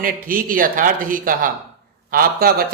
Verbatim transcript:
ने ठीक यथार्थ ही कहा। आपका वचन